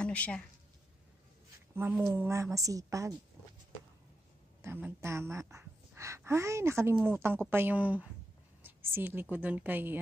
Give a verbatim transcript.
ano siya, mamunga, masipag. Tama-tama. Ay, nakalimutan ko pa yung sili ko doon kay